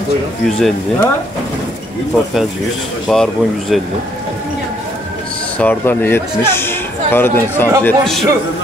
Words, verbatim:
yüz elli. Topaz yüz. Barbun yüz elli. Sardalya yetmiş. Karadeniz sancı yetmiş.